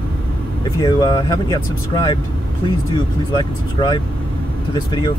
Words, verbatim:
If you uh, haven't yet subscribed, please do. Please like and subscribe to this video.